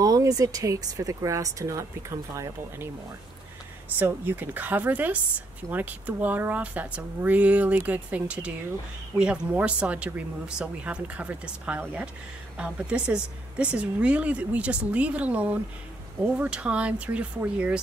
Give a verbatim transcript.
long as it takes for the grass to not become viable anymore. So you can cover this. If you want to keep the water off, that's a really good thing to do. We have more sod to remove, so we haven't covered this pile yet. Uh, but this is, this is really, we just leave it alone over time, three to four years.